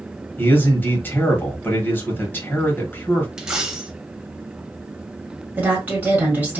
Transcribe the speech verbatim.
He is indeed terrible, but it is with a terror that purifies. The doctor did understand.